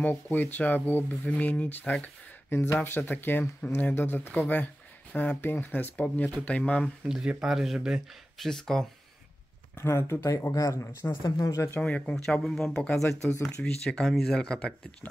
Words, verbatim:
mokły, trzeba byłoby wymienić, tak? Więc zawsze takie dodatkowe piękne spodnie tutaj mam, dwie pary, żeby wszystko tutaj ogarnąć. Następną rzeczą, jaką chciałbym Wam pokazać, to jest oczywiście kamizelka taktyczna.